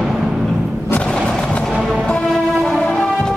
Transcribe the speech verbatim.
(no speech)